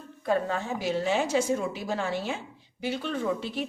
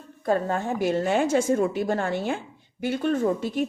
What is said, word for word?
करना है, बेलना है जैसे रोटी बनानी है, बिल्कुल रोटी की